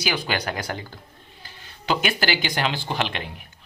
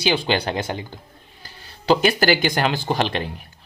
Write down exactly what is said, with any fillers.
है उसको ऐसा कैसा लिख दो। तो इस तरीके से हम इसको हल करेंगे।